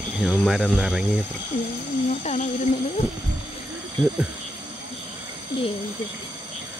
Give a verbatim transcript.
ിറങ്ങി ഇങ്ങോട്ടാണോ വരുന്നത്?